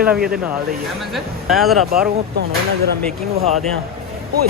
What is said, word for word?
ਵੀ ਇਹਦੇ ਨਾਲ ਦੇ ਹੀ ਆ। ਮੈਂ ਜ਼ਰਾ ਬਾਹਰੋਂ ਤੁਹਾਨੂੰ ਇਹਨਾਂ ਜ਼ਰਾ ਮੇਕਿੰਗ ਵਿਖਾ ਦਿਆਂ। ਓਏ